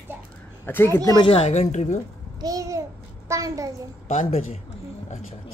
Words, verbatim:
अच्छा, ये कितने बजे आएगा इंटरव्यू? पाँच बजे। पाँच बजे, अच्छा।